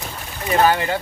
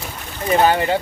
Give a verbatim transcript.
Cái gì lại mày đó.